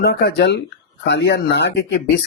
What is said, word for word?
यमुना का जल खालिया नाग के बीस